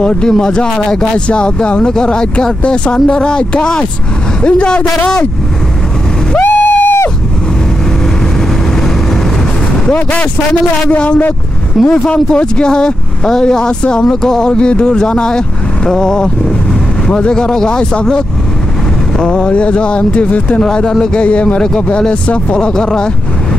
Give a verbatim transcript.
बहुत ही मजा आ रहा है गाइस, यहाँ पे हम लोग राइड करते हैं Sunday ride guys, enjoy the ride. तो गाइस फाइनली अभी हम लोग मुईफांग पहुँच गया है, यहाँ से हम लोग को और भी दूर जाना है, तो मजे करो गाइस आप लोग। और ये जो एम टी फिफ्टीन राइडर लोग है ये मेरे को पहले से फॉलो कर रहा है।